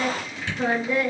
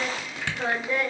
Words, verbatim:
Further